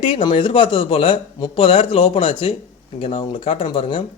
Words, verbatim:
நம்ம எதிர்பார்த்தது போல் முப்பதாயிரத்தில் ஓப்பன் ஆச்சு. இங்கே நான் உங்களுக்கு காட்டுறேன் பாருங்கள்.